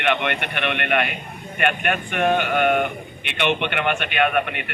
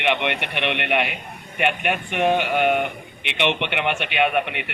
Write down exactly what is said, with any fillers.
राबवायचं ठरवलेलं आहे. त्यातल्याच एका उपक्रमासाठी आज आपण इथे